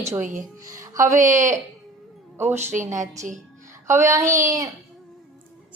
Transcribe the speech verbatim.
જોઈએ। હવે ઓ શ્રીનાથજી, હવે અહીં